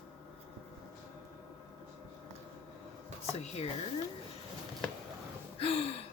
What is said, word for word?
So here,